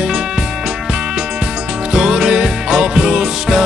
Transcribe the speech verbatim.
który oprócz